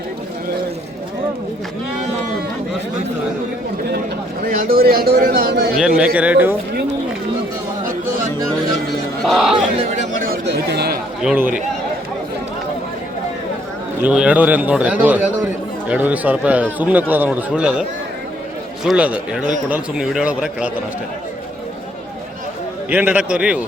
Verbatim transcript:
ಏನು ಮೇಕೆ ರೇಟು ಏಳುವರೆ ಇವು ಎರಡೂವರೆ ಅಂತ ನೋಡ್ರಿ ಎರಡೂವರೆ ಸಾವಿರ ರೂಪಾಯಿ ಸುಮ್ಮನೆ ಕೊಡೋದ ನೋಡ್ರಿ ಸುಳ್ಳದು ಸುಳ್ಳದು ಎರಡೂವರೆ ಕೊಡೋದು ಸುಮ್ಮನೆ ವಿಡಿಯೋ ಒಳಗೆ ಬರೋಕೆ ಕೇಳತ್ತಾನ ಅಷ್ಟೇ. ಏನು ರೇಟ್ ಆಗ್ತಾವ ರೀ ಇವು?